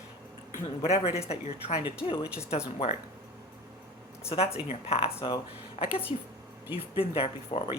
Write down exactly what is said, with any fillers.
whatever it is that you're trying to do, it just doesn't work. So that's in your past. So I guess you've you've been there before, where